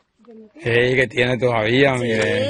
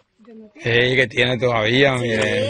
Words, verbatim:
Sí, que tiene todavía, sí. Mire.